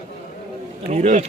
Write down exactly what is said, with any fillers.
Kirov